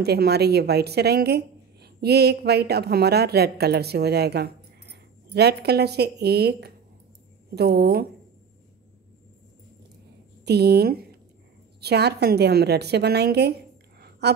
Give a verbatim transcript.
हमारे ये वाइट से रहेंगे, ये एक वाइट अब हमारा रेड कलर से हो जाएगा। रेड कलर से एक, दो, तीन, चार फंदे हम रेड से बनाएंगे।